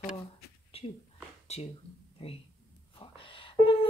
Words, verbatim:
four, two, two, three, four.